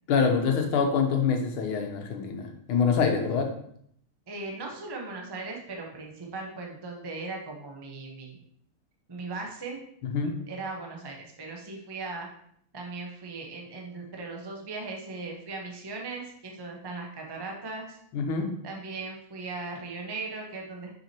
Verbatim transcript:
Claro, pero tú has estado cuántos meses allá en Argentina, en Buenos Aires, ¿verdad? Eh, no solo en Buenos Aires, pero principal, pues donde era como mi, mi, mi base, Ujú. era Buenos Aires. Pero sí fui a, también fui, en, en- entre los dos viajes eh, fui a Misiones, que es donde están las cataratas. Ujú. También fui a Río Negro, que es donde